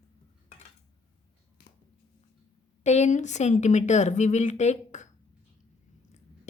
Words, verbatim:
ten centimeter. We will take